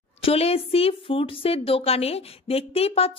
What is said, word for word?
চলে এসেছি ফ্রুটসের দোকানে। দেখতেই পাচ্ছ